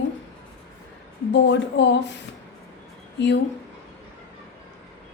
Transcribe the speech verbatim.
board of you